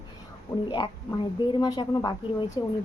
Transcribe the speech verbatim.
উনি এক মানে দেড় মাস এখনও বাকি রয়েছে, উনি